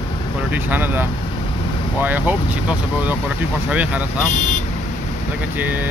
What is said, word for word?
کوالټي شانه ده او آی هوپ چې تاسو به دا کوالټي خوښوي خیر صاحب ځکه چې